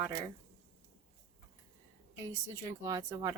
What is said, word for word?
water. I used to drink lots of water.